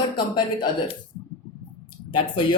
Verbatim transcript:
compare with others. That for your